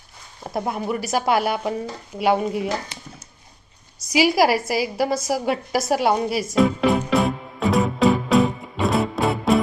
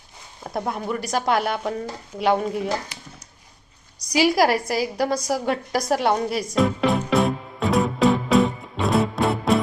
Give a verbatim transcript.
आता भांबुर्डीचा पाला आपण लावून घेऊया. सील करायचं, एकदम असं घट्टसर लावून घ्यायचं.